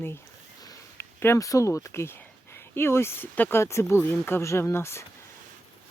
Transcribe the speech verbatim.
Прям солодкий. І ось така цибулинка вже в нас